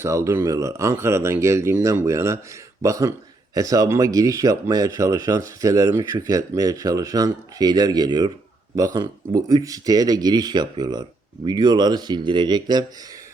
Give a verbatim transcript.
saldırmıyorlar. Ankara'dan geldiğimden bu yana bakın hesabıma giriş yapmaya çalışan, sitelerimi çökertmeye çalışan şeyler geliyor. Bakın bu üç siteye de giriş yapıyorlar. Videoları sildirecekler.